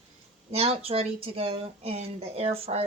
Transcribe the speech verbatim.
Now it's ready to go in the air fryer.